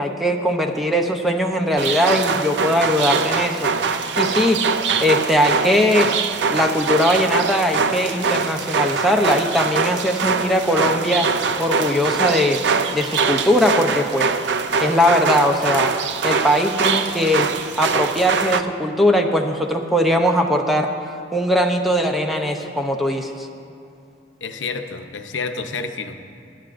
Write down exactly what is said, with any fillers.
Hay que convertir esos sueños en realidad y yo puedo ayudarte en eso. Y sí, este, hay que, la cultura vallenata hay que internacionalizarla y también hacer sentir a Colombia orgullosa de, de su cultura, porque pues es la verdad, o sea, el país tiene que apropiarse de su cultura y pues nosotros podríamos aportar un granito de arena en eso, como tú dices. Es cierto, es cierto, Sergio.